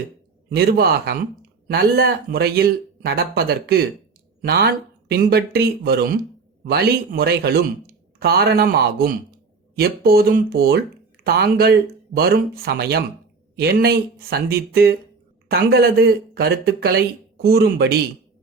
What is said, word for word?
நிர்வாகம் நல்ல முறையில் நடப்பதற்கு நான் பின்பற்றி வரும் வழிமுறைகளும் காரணமாகும். எப்போதும் போல் தாங்கள் வரும் சமயம் என்னை சந்தித்து தங்களது கருத்துக்களை கூறும்படி